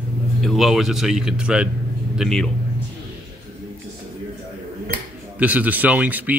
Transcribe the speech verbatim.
it lowers it so you can thread the needle. This is the sewing speed.